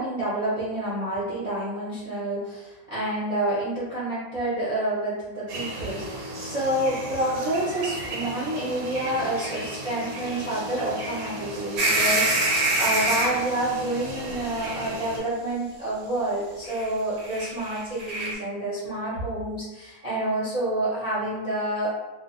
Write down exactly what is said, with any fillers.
in developing in a multi-dimensional and uh, interconnected uh, with the peoples. So progress is one area as it strengthens other automatically. Uh, while we are growing in a, a development uh, world, so the smart cities and the smart homes, and also having the